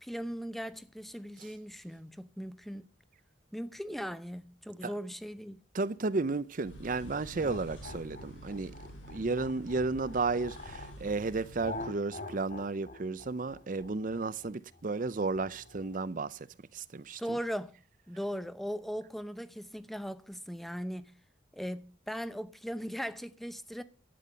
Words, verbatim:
planının gerçekleşebileceğini düşünüyorum. Çok mümkün. Mümkün yani. Çok Ya, zor bir şey değil. tabii tabii mümkün. Yani ben şey olarak söyledim. Hani yarın yarına dair e, hedefler kuruyoruz, planlar yapıyoruz ama e, bunların aslında bir tık böyle zorlaştığından bahsetmek istemiştim. Doğru. Doğru. O, o konuda kesinlikle haklısın. Yani e, ben o planı gerçekleştiremedim